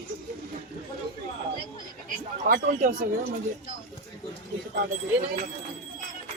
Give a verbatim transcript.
पाठवून ठेव सगळं म्हणजे